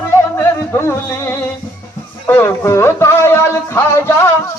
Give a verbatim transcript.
ধুলি ও গো দয়াল খাজা